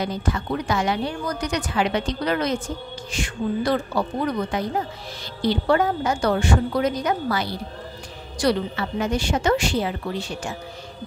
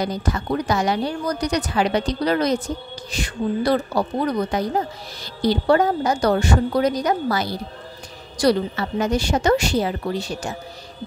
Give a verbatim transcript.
ঠাকুর দালানের মধ্যে যে ঝাড়বাতিগুলো রয়েছে কি সুন্দর, অপূর্ব, তাই না? এরপর আমরা দর্শন করে নিলাম মায়ের। চলুন আপনাদের সাথেও শেয়ার করি সেটা।